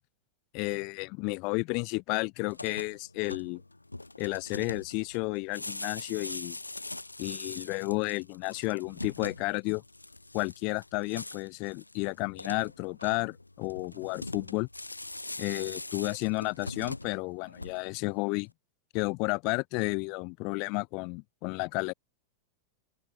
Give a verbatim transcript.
Eh, mi hobby principal creo que es el, el hacer ejercicio, ir al gimnasio y, y luego del gimnasio algún tipo de cardio, cualquiera está bien, puede ser ir a caminar, trotar o jugar fútbol. Eh, estuve haciendo natación, pero bueno, ya ese hobby quedó por aparte debido a un problema con, con la calidad.